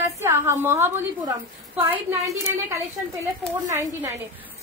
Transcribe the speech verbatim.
আছে আহা Mahabalipuram five ninety nine এর কালেকশন পেলে ফোর নাইনটি নাইন এ